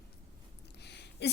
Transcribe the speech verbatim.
Is